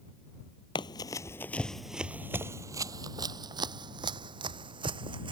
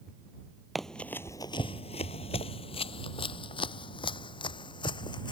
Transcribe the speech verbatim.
(no speech)